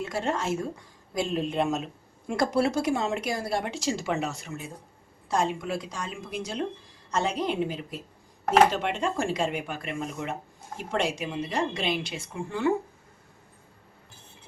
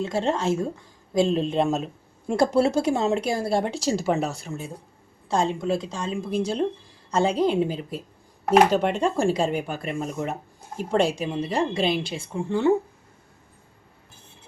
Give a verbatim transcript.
జీలకర్ర, ఐదు వెల్లుల్లి రెమ్మలు. ఇంకా పులుపుకి మామిడికాయ ఉంది కాబట్టి చింతపండు అవసరం లేదు. తాలింపులోకి తాలింపు గింజలు, అలాగే ఎండుమిరపకాయ, దీంతో పాటుగా కొన్ని కరివేపాకు రెమ్మలు కూడా. ఇప్పుడైతే ముందుగా గ్రైండ్ చేసుకుంటున్నాను.